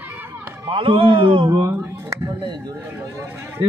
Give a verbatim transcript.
ভালো